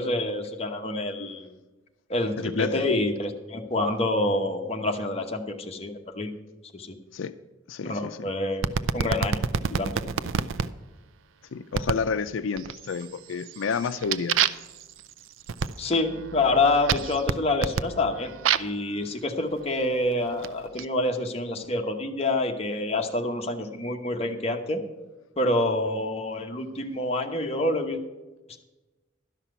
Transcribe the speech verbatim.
se, se ganaron el, el triplete y que estuvieron jugando, jugando la final de la Champions, sí, sí, en Berlín. Sí, sí. Sí, sí, bueno, sí, fue sí. un gran año. Sí, ojalá regrese bien también, porque me da más seguridad. Sí, ahora, de hecho, antes de la lesión estaba bien. Y sí que es cierto que ha tenido varias lesiones así de rodilla y que ha estado unos años muy, muy renqueante. Pero el último año yo lo he